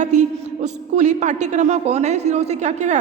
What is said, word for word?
थी। स्कूली पाठ्यक्रमों को नए सिरों से क्या किया गया,